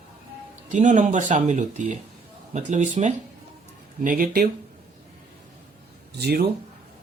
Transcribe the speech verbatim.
तीनों नंबर शामिल होती है, मतलब इसमें नेगेटिव, जीरो